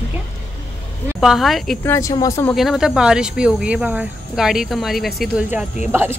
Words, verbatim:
ठीक है। बाहर इतना अच्छा मौसम हो गया ना, मतलब बारिश भी हो गई है बाहर। गाड़ी तो हमारी वैसे ही धुल जाती है बारिश